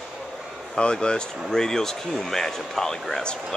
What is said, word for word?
Polyglass radials. Can you imagine polygraphs?